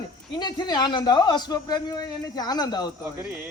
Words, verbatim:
એનેથી આનંદ આવો, અશ્વ પ્રેમીઓ એનેથી આનંદ આવતો.